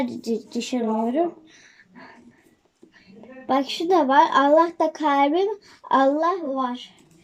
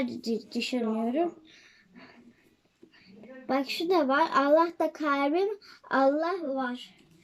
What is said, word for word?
düşünüyorum. Bak şu da var. Allah da kalbim, Allah var.